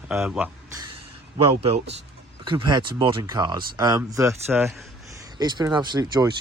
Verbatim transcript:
um, well, well built compared to modern cars, um, that uh, it's been an absolute joy to